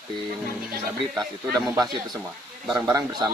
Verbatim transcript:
tim disabilitas itu udah membahas itu semua bareng-bareng bersama